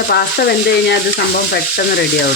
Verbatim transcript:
Pasta വെന്ത് കഴിഞ്ഞാൽ അത് സംഭവം പെട്ടെന്ന് റെഡിയാവും.